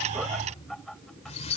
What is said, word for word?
(no speech)